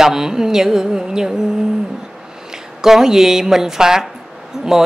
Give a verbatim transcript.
chậm như như có gì mình phạt mọi